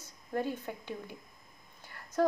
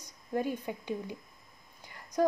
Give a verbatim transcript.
very effectively. So